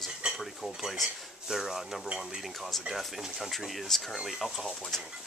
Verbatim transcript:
It's a pretty cold place. Their uh, number one leading cause of death in the country is currently alcohol poisoning.